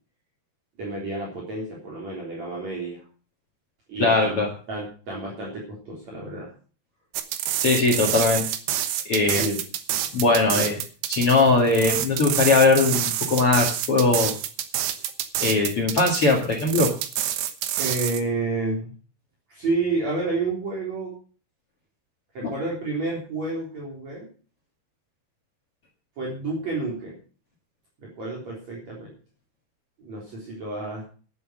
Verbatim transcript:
de mediana potencia, por lo menos de gama media. Y claro, claro. Están, están bastante costosas, la verdad. Sí, sí, totalmente. Eh, sí. Bueno, eh, si no, eh, ¿no te gustaría hablar un poco más de juegos eh, de tu infancia, por ejemplo? Eh, sí, a ver, hay un juego. Recuerdo el primer juego que jugué fue Duke Nukem. Recuerdo perfectamente. No sé si lo has